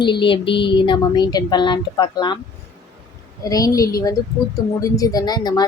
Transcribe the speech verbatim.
Lily எப்படி நம்ம maintain பண்ணலான்ட்டு பார்க்கலாம். ரெயின் லில்லி வந்து பூத்து முடிஞ்சதுன்னா இந்த மாதிரி